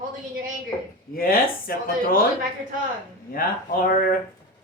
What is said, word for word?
Holding in your anger. Yes, self-control. Holding back your tongue. Yeah, or